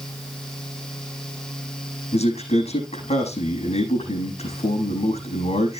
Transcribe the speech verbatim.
His extensive capacity enabled him to form the most enlarged